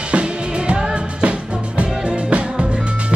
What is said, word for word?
(no speech)